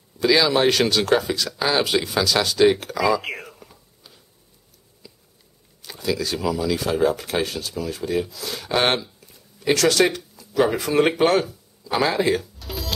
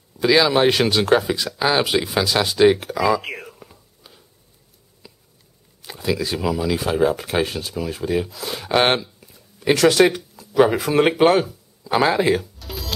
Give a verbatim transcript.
But the animations and graphics are absolutely fantastic. Thank you. I think this is one of my new favourite applications, to be honest with you. Um, interested? Grab it from the link below. I'm out of here.